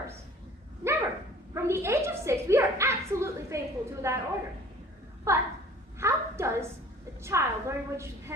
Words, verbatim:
Never. From the age of six, we are absolutely faithful to that order. But how does a child learn which